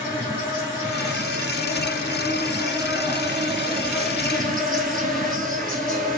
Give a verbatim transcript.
(no speech)